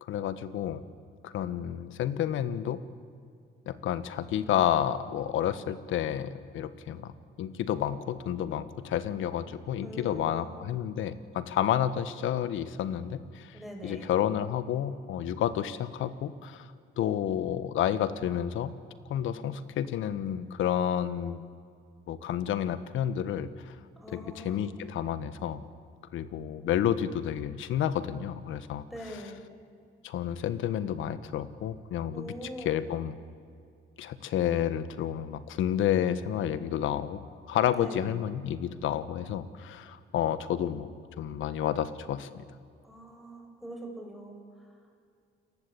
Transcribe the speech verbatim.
그래 가지고 그런 샌드맨도 약간 자기가 뭐 어렸을 때 이렇게 막 인기도 많고 돈도 많고 잘생겨 가지고 인기도 많았고 했는데 아 자만하던 시절이 있었는데 이제 네네. 결혼을 하고 어 육아도 시작하고 또 나이가 들면서 쪼끔 더 성숙해지는 그런 뭐 감정이나 표현들을 되게 아. 재미있게 담아내서 그리고 멜로디도 되게 신나거든요. 그래서 네. 저는 샌드맨도 많이 들었고 그냥 노비츠키 오. 앨범 자체를 들어보면 막 군대 생활 얘기도 나오고 할아버지 네. 할머니 얘기도 나오고 해서 어 저도 뭐 좀 많이 와 닿아서 좋았습니다. 아 그러셨군요.